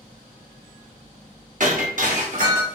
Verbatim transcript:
(no speech)